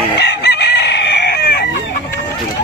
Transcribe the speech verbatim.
(no speech)